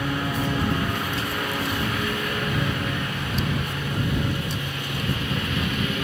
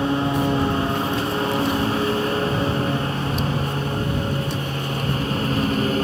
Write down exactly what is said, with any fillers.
(no speech)